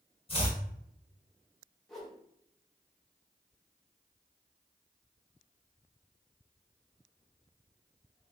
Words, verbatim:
(no speech)